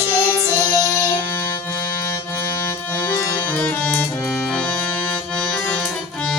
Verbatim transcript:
এসেছে।